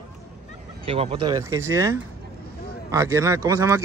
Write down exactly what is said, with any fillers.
Qué guapo te ves, Casey, ¿eh? Aquí en la, ¿cómo se llama aquí?